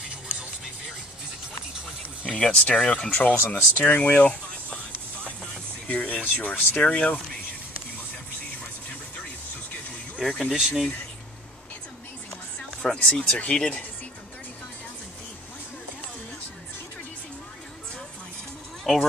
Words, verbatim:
You got stereo controls on the steering wheel. Here is your stereo, air conditioning, front seats are heated. Over